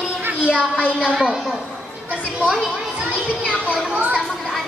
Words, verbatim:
Iyakay na mo. Kasi po, sinipit niya ako nung sa magdaan.